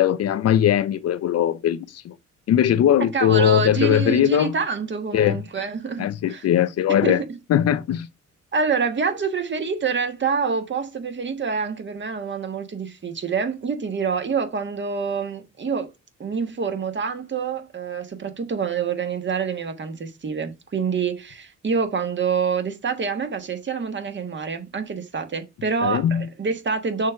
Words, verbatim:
fino a Miami, pure quello bellissimo. Invece tu hai Ah, il tuo cavolo, viaggio giri, giri preferito? tanto Che... comunque. Eh sì, sì, eh sì, come te. Allora, viaggio preferito in realtà o posto preferito è anche per me una domanda molto difficile. Io ti dirò, io quando io mi informo tanto, eh, soprattutto quando devo organizzare le mie vacanze estive. Quindi io quando d'estate, a me piace sia la montagna che il mare, anche d'estate, però Ok. eh, d'estate dopo